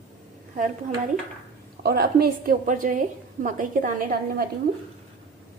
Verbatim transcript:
Herb हमारी। और अब मैं इसके ऊपर जो है मकई के दाने डालने वाली हूँ।